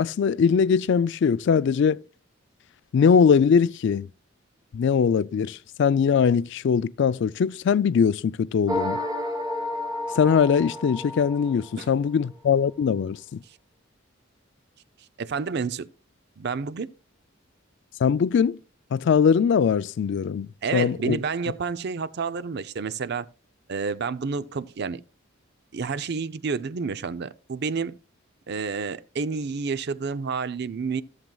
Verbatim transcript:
Aslında eline geçen bir şey yok. Sadece ne olabilir ki? Ne olabilir? Sen yine aynı kişi olduktan sonra. Çünkü sen biliyorsun kötü olduğunu. Sen hala içten içe kendini yiyorsun. Sen bugün hataların da varsın. Efendim Ensu, ben bugün Sen bugün hataların da varsın diyorum. Şu an evet, o... beni ben yapan şey hatalarım da işte mesela e, ben bunu kap- yani her şey iyi gidiyor dedim ya şu anda. Bu benim e, en iyi yaşadığım halimi